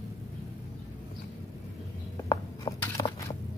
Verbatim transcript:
(no speech)